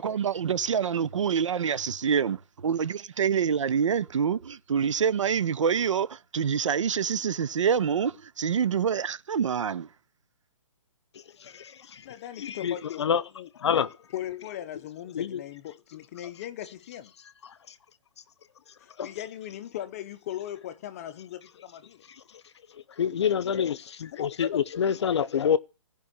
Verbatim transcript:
kwamba utasikia na nukuu ilani ya C C M. Unajua hata ile ilani yetu tulisema hivi, kwa hiyo tujisaishe sisi C C M, sijui tufanye kama nadhani kitu ambacho hala pole pole anazungumza kinaimbo kinaijenga C C M. Yaani huyu ni mtu ambaye yuko loyo kwa chama, anazungumza vitu kama vile. Mimi nadhani usinai sana kubo